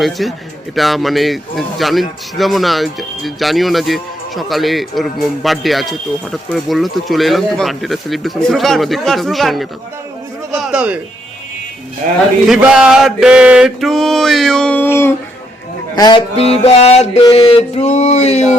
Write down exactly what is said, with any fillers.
হয়েছে এটা মানে জানিছিলামও না, জানিও না যে সকালে ওর বার্থডে আছে, তো হঠাৎ করে বললো তো চলে এলাম, তো বার্থডেটা সেলিব্রেশন করছি, তোমরা দেখতে থাকো, সঙ্গে থাকো। Happy birthday to you, happy birthday to you.